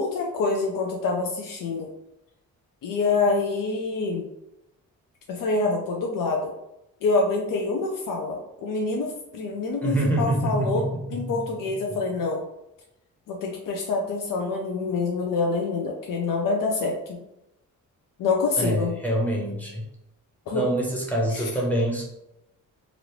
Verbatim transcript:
outra coisa enquanto eu tava assistindo. E aí eu falei, ah, vou pôr dublado. Eu aguentei uma fala. O menino, o menino principal falou em português. Eu falei, não, vou ter que prestar atenção no anime mesmo e ler a legenda, porque não vai dar certo. Não É, consigo. realmente. Não, nesses casos eu também